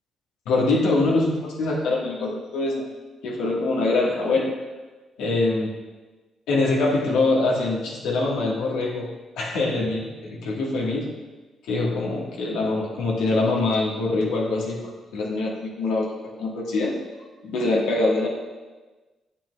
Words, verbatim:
Gordito, uno de los últimos que sacaron, el gordito ese, que fueron como una granja. Bueno, em, en ese capítulo hacían el chiste de la mamá del borrego, en Emil, eh, creo que fue Emil, que dijo como que la mamá, como tiene la mamá al borrego o algo así, porque la señora tiene como la boquita como torcida, y pues era cagado de la...